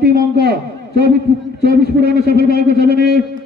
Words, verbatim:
तीन अङ्क चौबिस चौबिस पुऱ्याउन सफल भएको छ भने